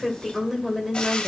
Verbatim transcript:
fifty, only woman in London.